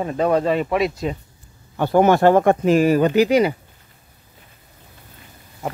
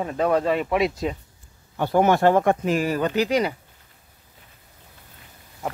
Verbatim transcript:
અને દવા જો અહીં પડી જ છે. આ ચોમાસા વખતની વધી હતી ને